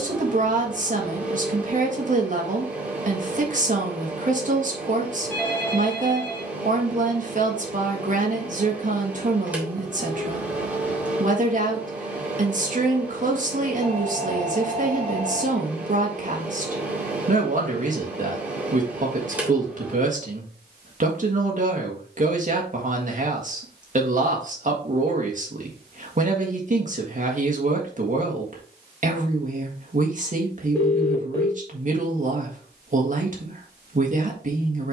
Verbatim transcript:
Most of the broad summit is comparatively level and thick sown with crystals, quartz, mica, hornblende, feldspar, granite, zircon, tourmaline, et cetera, weathered out and strewn closely and loosely as if they had been sown broadcast. No wonder, is it, that, with pockets full to bursting, Doctor Nordau goes out behind the house and laughs uproariously whenever he thinks of how he has worked the world. Everywhere we see people who have reached middle life or later without being around